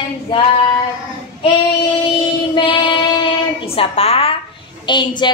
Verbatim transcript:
God. Amen. Isa pa. Angel